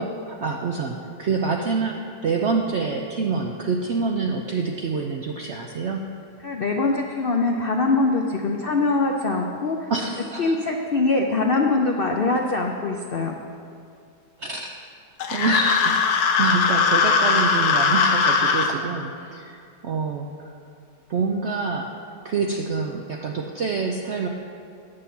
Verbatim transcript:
아 우선 그 마지막 네 번째 팀원, 그 팀원은 어떻게 느끼고 있는지 혹시 아세요? 그 네 번째 팀원은 단 한 번도 지금 참여하지 않고 그 팀 채팅에 단 한 번도 말을 하지 않고 있어요. 그러니까 제각각인 분이 많으셔가지고 지금 어 뭔가 그 지금 약간 독재 스타일로